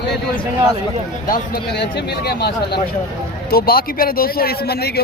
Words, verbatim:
दस बकरे अच्छे मिल गए माशाल्लाह। तो बाकी प्यारे दोस्तों इस मंडी के